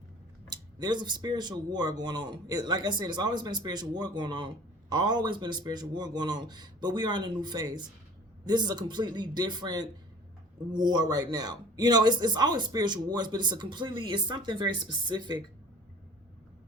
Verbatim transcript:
There's a spiritual war going on. It, like I said, it's always been a spiritual war going on. Always been a spiritual war going on. But we are in a new phase. This is a completely different war right now. You know, it's, it's always spiritual wars, but it's a completely, it's something very specific